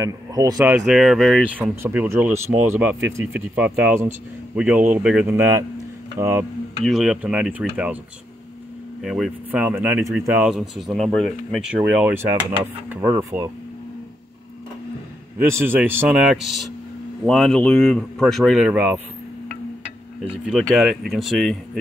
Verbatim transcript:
And hole size there varies from, some people drill it as small as about fifty, fifty-five thousandths. We go a little bigger than that, uh, usually up to ninety-three thousandths. And we've found that ninety-three thousandths is the number that makes sure we always have enough converter flow. This is a Sunax line to lube pressure regulator valve. As if you look at it, you can see